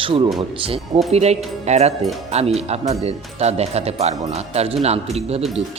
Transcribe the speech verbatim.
শুরু হচ্ছে। কপিরাইট এড়াতে আমি আপনাদের তা দেখাতে পারবো না, তার জন্য আন্তরিকভাবে দুঃখিত।